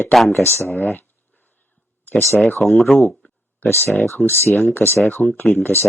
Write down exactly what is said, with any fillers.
ตามกระแสกระแสของรูปกระแสของเสียงกระแสของกลิ่นกระแส